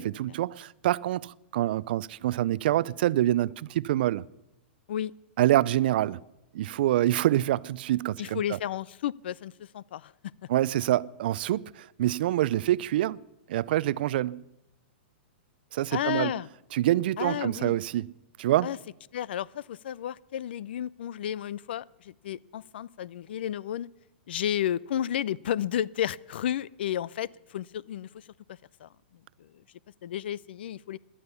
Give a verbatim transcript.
fait tout le tour. Par contre, quand quand ce qui concerne les carottes, tu sais, elles deviennent un tout petit peu molles. Oui. Alerte générale. Il faut, heu, il faut les faire tout de suite quand c'est Il faut comme les ça. faire en soupe, ça ne se sent pas. Ouais, c'est ça, en soupe, mais sinon moi je les fais cuire et après je les congèle. Ça, c'est pas mal. Ah! Tu gagnes du temps Ah comme ça oui. aussi, tu Ah, vois? c'est clair. Alors ça, faut savoir quels légumes congeler. Moi, une fois, j'étais enceinte, ça a dû me griller les neurones. J'ai, heu, congelé des pommes de terre crues et en fait, faut ne sur il ne faut surtout pas faire ça, hein. Donc heu, je sais pas si tu as déjà essayé, il faut les